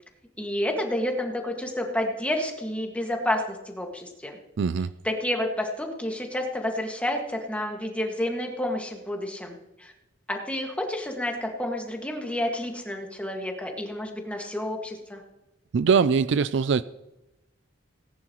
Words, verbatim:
И это дает нам такое чувство поддержки и безопасности в обществе. Мгм. Такие вот поступки еще часто возвращаются к нам в виде взаимной помощи в будущем. А ты хочешь узнать, как помощь другим влияет лично на человека или, может быть, на все общество? Да, мне интересно узнать.